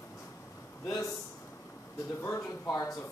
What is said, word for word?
This, the divergent parts are